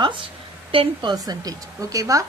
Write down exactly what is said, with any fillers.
ten percentage. Okay va?